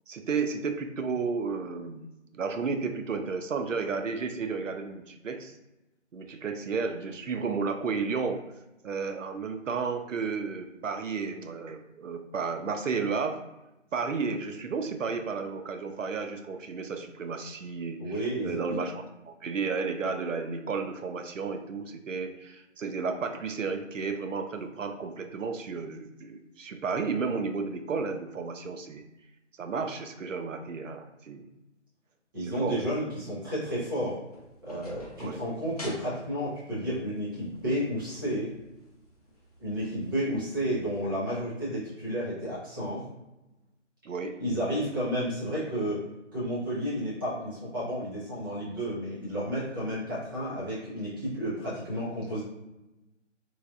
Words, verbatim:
C'était, c'était plutôt, euh, la journée était plutôt intéressante. J'ai regardé, j'ai essayé de regarder le multiplex, le multiplex hier, de suivre Monaco et Lyon euh, en même temps que Paris et euh, euh, Marseille et Le Havre. Paris et je suis donc aussi Paris par la même occasion. Paris a juste confirmé sa suprématie oui, euh, dans oui. le match contre Montpellier, hein, les gars de l'école de formation et tout. C'était, c'était la patte Luis Enrique qui est vraiment en train de prendre complètement sur, sur Paris et même au niveau de l'école hein, de formation, c'est ça marche, c'est ce que j'ai remarqué. Hein. Ils ont des jeunes qui sont très très forts. Euh, tu te rends compte que pratiquement, tu peux dire une équipe B ou C, une équipe B ou C dont la majorité des titulaires étaient absents. Oui. Ils arrivent quand même. C'est vrai que, que Montpellier, ils ne sont pas bons, ils descendent dans Ligue deux, mais ils leur mettent quand même quatre un avec une équipe pratiquement composée